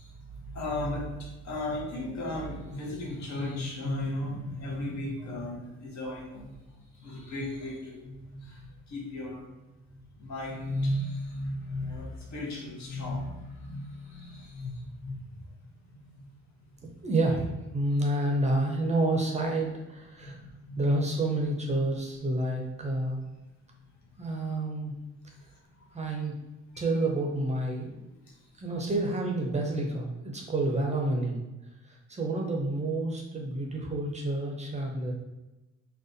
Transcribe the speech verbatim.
Uh, but uh, I think um, visiting church, uh, you know, every week um, is a you know is a great way to keep your mind, you know, spiritually strong. Yeah, mm, and uh, in our side, there are so many churches like uh, um, I tell about my you know still having a basilica. It's called Valamani. So one of the most beautiful church and the